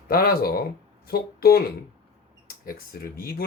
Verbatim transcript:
따라서 속도는 x를 이분의